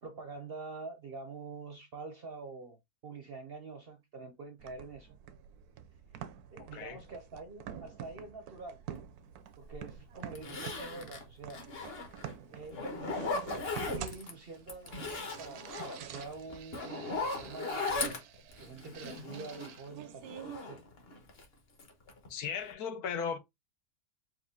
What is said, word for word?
propaganda, digamos, falsa o publicidad engañosa, que también pueden caer en eso. Eh, okay. Digamos que hasta ahí, hasta ahí es natural, porque es como le digo, de la sociedad. Eh, ir induciendo para que sea un, una gente creativa, uniforme, cierto, pero